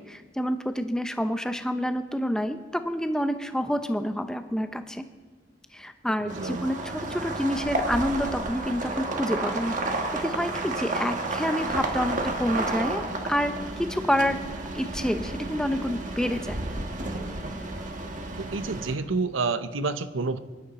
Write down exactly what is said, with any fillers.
যেমন প্রতিদিনের সমস্যা সামলানোর তুলনায় তখন কিন্তু অনেক সহজ মনে হবে আপনার কাছে। আর জীবনের ছোট ছোট জিনিসের আনন্দ তখন কিন্তু আপনি খুঁজে পাবেন। এতে হয় কি যে একঘেয়েমি ভাবটা অনেকটা কমে যায়, আর কিছু করার ইচ্ছে সেটা কিন্তু অনেক গুণ বেড়ে যায়। তো এই যে যেহেতু আ ইতিবাচক মনোভাব